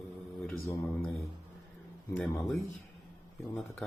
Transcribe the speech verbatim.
Ризоми в неї немалий, і вона така